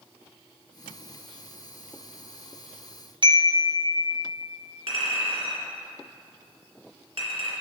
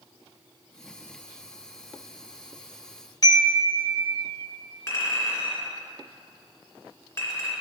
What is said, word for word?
(no speech)